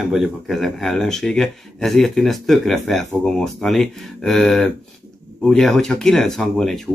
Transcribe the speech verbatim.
nem vagyok a kezem ellensége, ezért én ezt tökre fel fogom osztani. Ugye, hogyha kilenc hang van egy